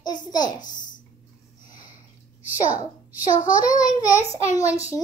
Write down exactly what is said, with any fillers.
is this. So she'll hold it like this, and when she